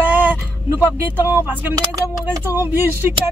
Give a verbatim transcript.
Nous pas guettons parce que me disais moi restons bien chic.